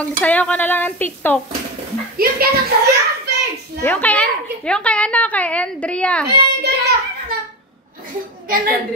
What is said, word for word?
Magsayaw ka na lang ng TikTok. Yung kay ano, yung kay, yung kay ano, kay Andrea.